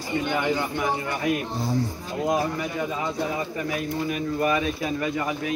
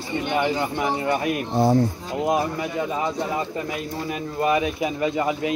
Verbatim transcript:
Bismillahirrahmanirrahim. Amin. Allahümme ecel hazel hafte meymunen mübareken ve ceal